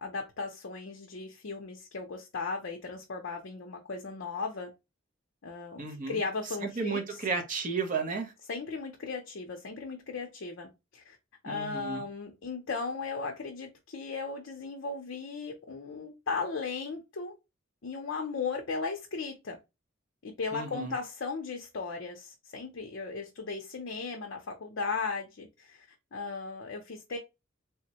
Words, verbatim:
adaptações de filmes que eu gostava e transformava em uma coisa nova, hã, Uhum. criava Sempre muito fanfics. criativa, né? Sempre muito criativa, sempre muito criativa. Uhum. Hã, então eu acredito que eu desenvolvi um talento e um amor pela escrita, e pela Uhum. contação de histórias. Sempre eu eu estudei cinema na faculdade, hã, eu fiz